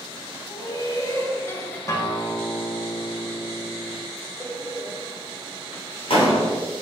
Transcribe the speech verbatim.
(no speech)